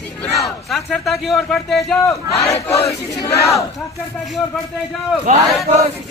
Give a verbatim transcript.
साक्षरता की ओर बढ़ते जाओ, भारत को शिक्षित बनाओ। साक्षरता की ओर बढ़ते जाओ, भारत को